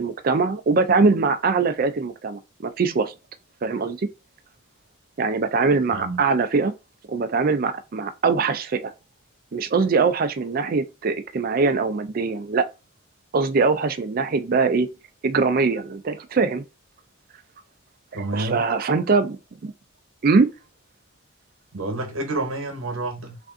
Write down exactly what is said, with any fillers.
المجتمع وبتعامل مع اعلى فئات المجتمع، مفيش وسط. فاهم قصدي؟ يعني بتعامل مع اعلى فئه وبتعامل مع مع اوحش فئه. مش قصدي اوحش من ناحيه اجتماعيا او ماديا، لا، قصدي اوحش من ناحيه بقى ايه، اجراميا. انت اكيد فاهم. ف... تمام. فانت امم بقول لك اجراميا مرة واحدة.